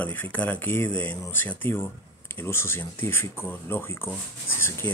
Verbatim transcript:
Calificar aquí de enunciativo el uso científico, lógico, si se quiere.